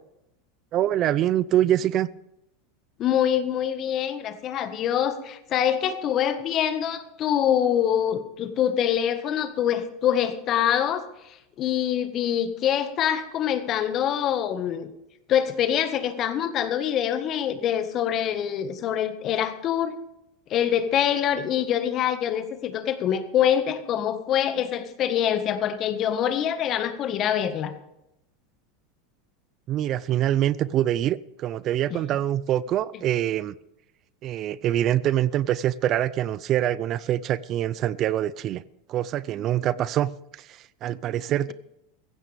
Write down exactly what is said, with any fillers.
Hola, bien, ¿y tú, Jessica? Muy, muy bien, gracias a Dios. Sabes que estuve viendo tu, tu, tu teléfono, tu es- tus estados y vi que estabas comentando mm, tu experiencia, que estabas montando videos en- de, sobre el, sobre el Eras Tour, el de Taylor, y yo dije, ay, yo necesito que tú me cuentes cómo fue esa experiencia, porque yo moría de ganas por ir a verla. Mira, finalmente pude ir. Como te había contado un poco, eh, eh, evidentemente empecé a esperar a que anunciara alguna fecha aquí en Santiago de Chile, cosa que nunca pasó. Al parecer,